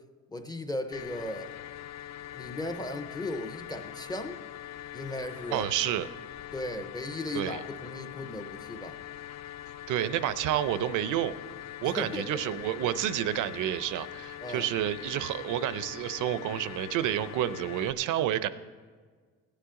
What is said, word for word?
我记得这个里边好像只有一杆枪，应该是哦是，对，唯一的一把不同一棍的武器吧。对，那把枪我都没用，我感觉就是我我自己的感觉也是啊，就是一直很我感觉孙孙悟空什么的就得用棍子，我用枪我也感。